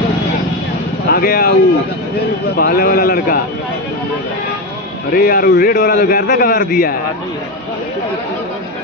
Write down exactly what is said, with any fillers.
आ गया वो पाले वाला लड़का। अरे यार रेड वाला तो घर तक कर दिया है।